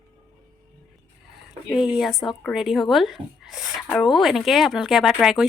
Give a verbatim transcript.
এইয়া চক ৰেডি হৈ গ'ল আৰু এনেকৈ আপোনালোকে এবাৰ ট্ৰাই কৰি